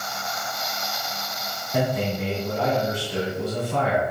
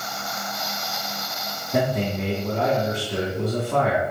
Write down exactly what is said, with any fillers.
That thing made what I understood was a fire.